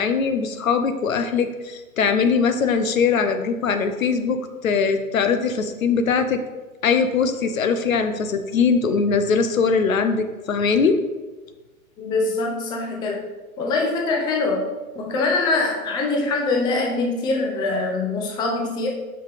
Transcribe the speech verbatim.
يعني بصحابك واهلك، تعملي مثلا شير على جروب على الفيسبوك، ت- تعرضي الفساتين بتاعتك، اي بوست يسألوا فيه عن الفساتين تقومي منزله الصور اللي عندك، فاهماني؟ بالظبط صح كده. والله فكرة حلوة. وكمان انا عندي الحمد لله اهلي كتير آم، وصحابي كتير.